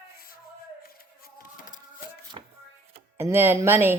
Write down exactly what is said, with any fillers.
And then money.